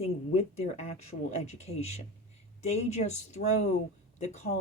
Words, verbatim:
anything with their actual education. They just throw the college